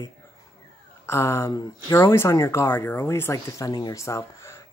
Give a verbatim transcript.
Um, you're always on your guard. You're always like defending yourself.